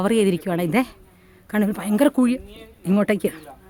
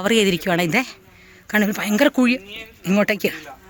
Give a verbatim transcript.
Cover ചെയ്തിരിക്കുകയാണ്. ഇതേ കാരണം ഭയങ്കര കുഴി ഇങ്ങോട്ടേക്ക്